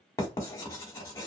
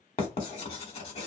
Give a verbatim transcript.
(no speech)